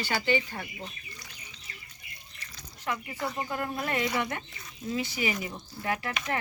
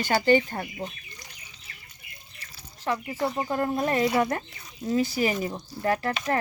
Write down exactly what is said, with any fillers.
সাথেই থাকবো। সব কিছু উপকরণগুলো এইভাবে মিশিয়ে নিব। ব্যাটারটা